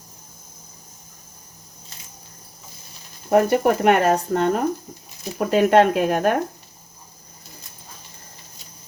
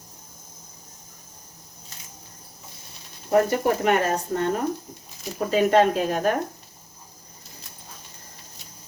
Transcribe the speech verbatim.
కొంచెం కొత్తిమీర వేస్తున్నాను, ఇప్పుడు తినటానికే కదా.